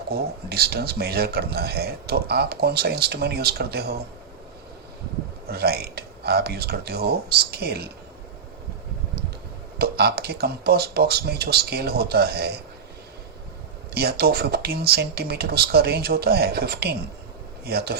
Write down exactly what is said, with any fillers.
को distance measure करना है तो आप कौन सा इंस्ट्रूमेंट यूज़ करते हो? राइट right, आप यूज़ करते हो स्केल। तो आपके कंपास बॉक्स में जो स्केल होता है या तो पंद्रह सेंटीमीटर उसका रेंज होता है, पंद्रह या तो